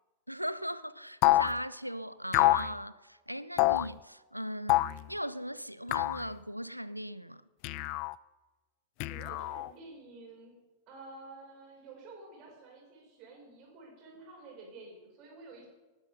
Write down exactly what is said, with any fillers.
打球啊，哎，那你嗯，你有什么喜欢的国产电影吗？国产电影，呃，有时候我比较喜欢一些悬疑或者侦探类的电影，所以我有一